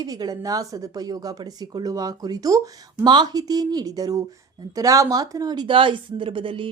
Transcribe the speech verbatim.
ಸೇವೆಗಳನ್ನು ಸದುಪಯೋಗ ಪಡಿಸಿಕೊಳ್ಳುವ ಕುರಿತು ಮಾಹಿತಿ ನೀಡಿದರು. ನಂತರ ಮಾತನಾಡಿದ ಈ ಸಂದರ್ಭದಲ್ಲಿ